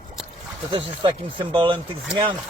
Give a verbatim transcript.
To też jest takim symbolem tych zmian